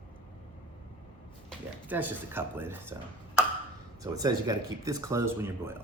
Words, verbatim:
Yeah, that's just a cup lid. So, so it says you got to keep this closed when you're boiling.